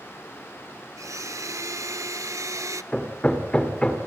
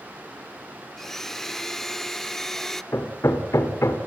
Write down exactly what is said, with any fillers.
(no speech)